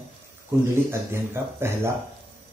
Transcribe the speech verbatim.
कुंडली अध्ययन का पहला